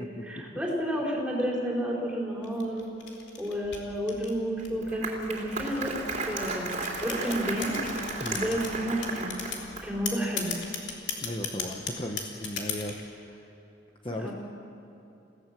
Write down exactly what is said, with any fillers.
بس لو في المدرسة بقى طول النهار و ودروس وكلام زي كده فين الوقت وقت البيت دراسة نفسي كان موضوع حلو. ايوه طبعا فكرة الاستثنائيات تعرف صح